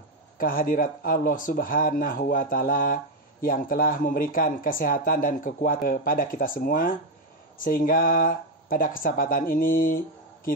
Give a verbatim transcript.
kehadirat Allah Subhanahu wa Ta'ala yang telah memberikan kesehatan dan kekuatan kepada kita semua, sehingga pada kesempatan ini